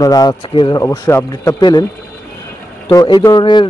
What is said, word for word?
আপনারা আজকের অবশ্যই আপডেটটা পেলেন। তো এই ধরনের